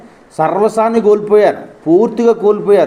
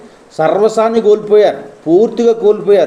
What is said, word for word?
సర్వస్వాన్ని కోల్పోయారు, పూర్తిగా కోల్పోయారు.